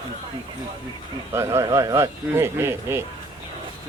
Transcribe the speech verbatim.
เฮ้ยเฮ้ยเฮ้ยเฮ้ยนี่นี่นี่